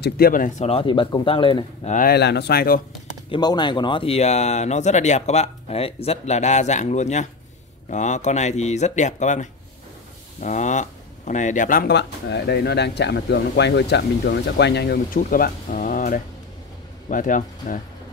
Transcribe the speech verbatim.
trực tiếp này, sau đó thì bật công tắc lên này, đấy là nó xoay thôi. Cái mẫu này của nó thì uh, nó rất là đẹp các bạn, đấy rất là đa dạng luôn nhá. Đó, con này thì rất đẹp các bác này. Đó, con này đẹp lắm các bạn. Đấy, đây nó đang chạm vào tường, nó quay hơi chậm, bình thường nó sẽ quay nhanh hơn một chút các bạn. Đó, đây. Và theo, đây.